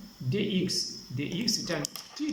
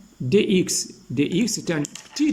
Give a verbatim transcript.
dx dx ήταν t